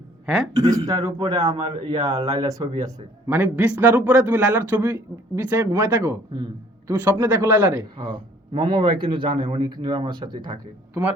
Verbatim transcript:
হ্যাঁ বিছনার উপরে আমার ইয়া লাইলার ছবি আছে। মানে বিছনার উপরে তুমি লাইলার ছবি বিছায় ঘুমাই থাকো? হুম। তুমি স্বপ্নে দেখো লাইলারে? হ্যাঁ। মামা ভাই কিন্তু জানে, উনি কিন্তু আমার সাথে থাকে। তোমার